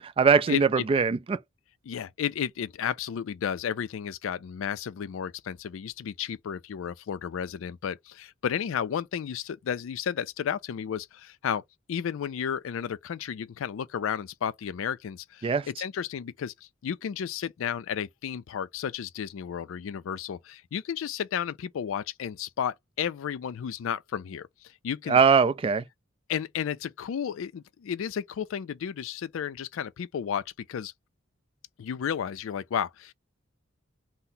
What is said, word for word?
I've actually It never it been. yeah, it it it absolutely does. Everything has gotten massively more expensive. It used to be cheaper if you were a Florida resident, but but anyhow, one thing you stood that you said that stood out to me was how even when you're in another country, you can kind of look around and spot the Americans. It's Yes. interesting because you can just sit down at a theme park such as Disney World or Universal. You can just sit down and people watch and spot everyone who's not from here. You can Oh, okay. and and it's a cool it, it is a cool thing to do to sit there and just kind of people watch because you realize you're like, wow,